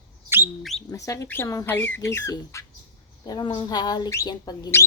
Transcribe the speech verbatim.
Hmm, masakit siya manghalik guys eh. Pero manghahalik yan pag ginawa.